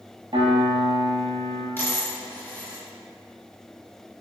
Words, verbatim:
(no speech)